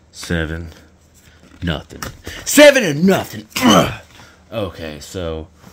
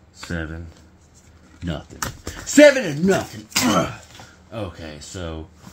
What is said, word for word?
Seven, nothing. Seven and nothing. Okay, so